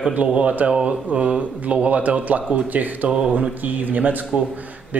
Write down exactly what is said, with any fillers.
Dlouholetého, dlouholetého tlaku těchto hnutí v Německu, kdy